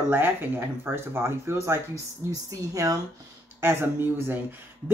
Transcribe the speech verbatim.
laughing at him. First of all, he feels like you, you see him as amusing.